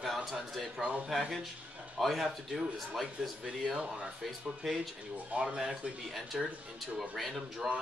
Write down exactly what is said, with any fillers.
Valentine's Day promo package. All you have to do is like this video on our Facebook page and you will automatically be entered into a random drawing